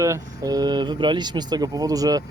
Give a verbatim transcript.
Wybraliśmy z tego powodu, że